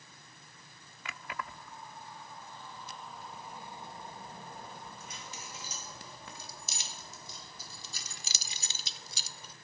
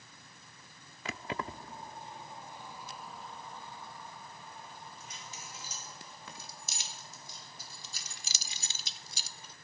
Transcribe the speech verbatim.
(no speech)